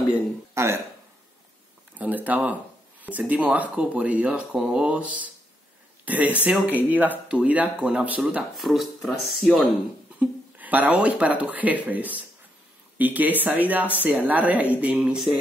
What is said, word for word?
Bien, a ver, ¿dónde estaba? Sentimos asco por idiotas como vos. Te deseo que vivas tu vida con absoluta frustración para vos y para tus jefes, y que esa vida sea larga y de miseria.